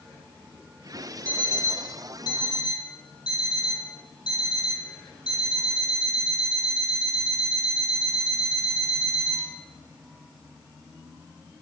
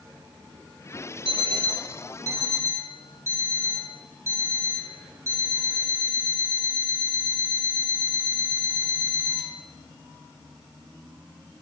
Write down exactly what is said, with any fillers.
(no speech)